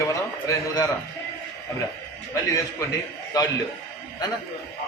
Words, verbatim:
కేవలం రెండు ధర అభిరా మళ్ళీ వేసుకోండి తాళ్ళు